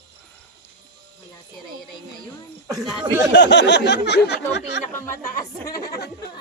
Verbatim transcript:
Wala si Ray Ray ngayon. Sabi, ikaw pinakamataas.